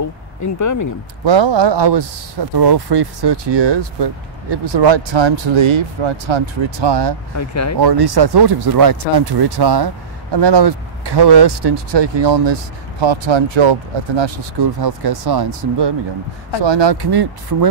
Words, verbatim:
in Birmingham? Well, I, I was at the Royal Free for thirty years, but it was the right time to leave, the right time to retire. Okay. Or at least I thought it was the right time to retire. And then I was coerced into taking on this part-time job at the National School of Healthcare Science in Birmingham. So I now commute from